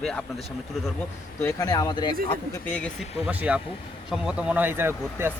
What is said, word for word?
আপনাদের সামনে তুলে ধরবো। তো এখানে আমাদের এক আপুকে পেয়ে গেছি, প্রবাসী আপু, সম্ভবত মনে হয় এই জায়গায় ঘুরতে আসছে।